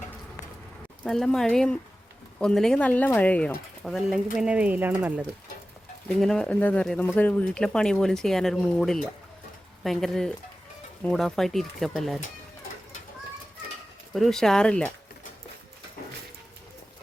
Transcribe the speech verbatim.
നല്ല മഴയും ഒന്നില്ലെങ്കിൽ നല്ല മഴ പെയ്യണം, അതല്ലെങ്കിൽ പിന്നെ വെയിലാണ് നല്ലത്. ഇതിങ്ങനെ എന്താണെന്ന് പറയുക, നമുക്കൊരു വീട്ടിലെ പണി പോലും ചെയ്യാനൊരു മൂഡില്ല, ഭയങ്കര മൂഡ് ഓഫായിട്ട് ഇരിക്കുക. അപ്പോൾ എല്ലാവരും ഒരു ഉഷാറില്ല.